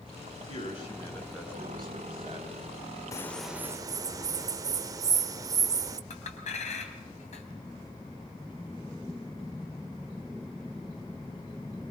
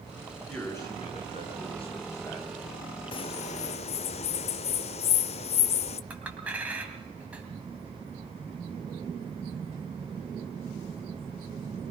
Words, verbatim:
Yours, you get it, but this one is that.